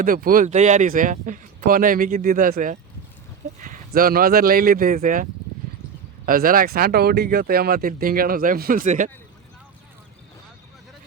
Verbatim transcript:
બધું ફૂલ તૈયારી છે, ફોન મૂકી દીધા છે, જો નોઝર લઈ લીધી છે. હવે જરાક સાંટો ઉડી ગયો તો એમાંથી ધીંગાણું જમ્યું છે.